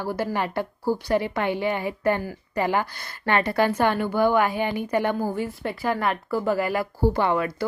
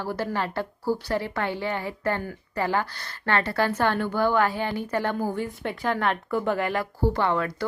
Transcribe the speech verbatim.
अगोदर नाटक खूप सारे पाहिले आहेत, त्या त्याला नाटकांचा अनुभव आहे आणि त्याला मूवीजपेक्षा नाटकं बघायला खूप आवडतो.